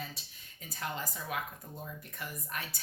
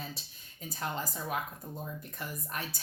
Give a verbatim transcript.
until I started walking with the Lord, because I